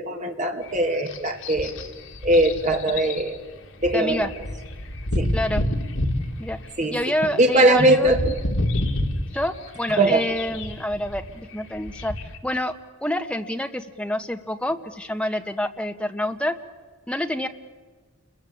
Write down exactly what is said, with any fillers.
comentando que es la que eh, trata de, de que amiga. Sí. Claro. Mira. Sí, y, había, ¿Y cuál has visto? ¿Yo? Bueno, eh, a ver, a ver, déjame pensar. Bueno, una argentina que se estrenó hace poco, que se llama El Eternauta, no le tenía